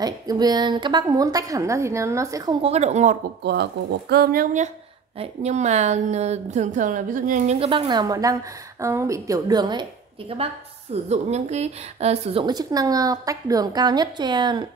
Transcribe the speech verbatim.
Đấy, các bác muốn tách hẳn ra thì nó sẽ không có cái độ ngọt của của của, của cơm nhé nhé. Đấy, nhưng mà thường thường là ví dụ như những cái bác nào mà đang uh, bị tiểu đường ấy thì các bác sử dụng những cái uh, sử dụng cái chức năng uh, tách đường cao nhất cho